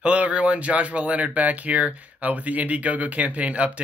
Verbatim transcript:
Hello everyone, Joshua Leonard back here uh, with the Indiegogo campaign update.